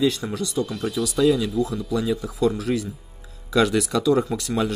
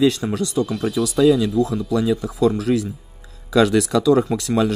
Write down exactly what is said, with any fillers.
вечном и жестоком противостоянии двух инопланетных форм жизни, каждая из которых максимально